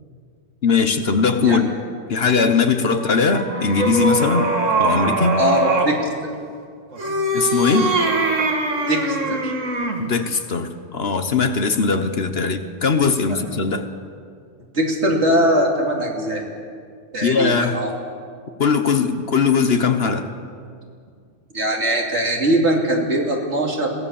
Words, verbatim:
ماشي، طب ده يعني. كوري. في حاجة أجنبي اتفرجت عليها إنجليزي مثلا أو أمريكي؟ اه ديكستر. اسمه إيه؟ ديكستر. ديكستر. اه سمعت الاسم ده قبل كده تقريبا. كام جزء المسلسل ده؟ ديكستر ده ثمان اجزاء تقريبا، ياه. اه. كل جزء كل جزء كام حلقة؟ يعني تقريبا كان بيبقى اتناشر